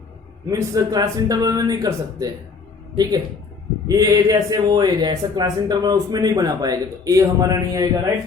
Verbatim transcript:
Means class interval में नहीं कर सकते, ठीक है। ये एरिया से वो एरिया ऐसा क्लास इंटरवल उसमें नहीं बना पाएंगे, तो ए हमारा नहीं आएगा, राइट।